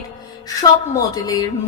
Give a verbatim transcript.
সব মডেলের